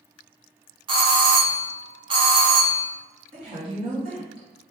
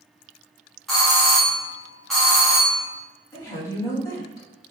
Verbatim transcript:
And how do you know that?